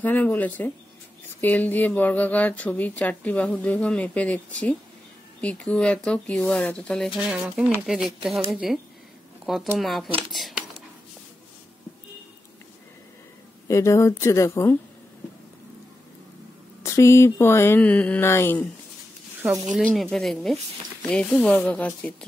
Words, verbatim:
এখানে বলেছে স্কেল দিয়ে বর্গাকার ছবি চারটি বাহুর দৈর্ঘ্য মেপে দেখছি, পি কিউ এত, কিউ আর এত। তাহলে এখানে আমাকে মেপে দেখতে হবে যে কত মাপ হচ্ছে। এটা হচ্ছে দেখো থ্রি পয়েন্ট নাইন, সবগুলোই মেপে দেখবে যেহেতু বর্গাকার চিত্র।